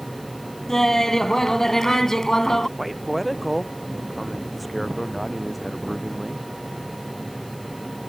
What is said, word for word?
De juego de remanche cuando... Quite poetical. Comment Scarecrow nodding his head approvingly.